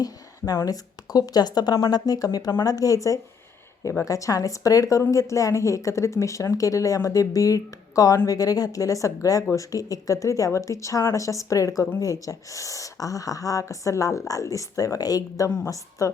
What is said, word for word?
मॅयोनीज खूप जास्त प्रमाणात नाही, कमी प्रमाणात घ्यायचं आहे. हे बघा छान स्प्रेड करून घेतलं आहे आणि हे एकत्रित मिश्रण केलेलं आहे. यामध्ये बीट कॉर्न वगैरे घातलेल्या सगळ्या गोष्टी एकत्रित यावरती छान अशा स्प्रेड करून घ्यायच्या. आ हा हा कसं लाल लाल दिसतंय बघा, एकदम मस्त.